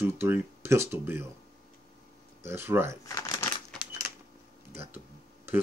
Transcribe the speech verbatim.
two three pistol bill. That's right. Got the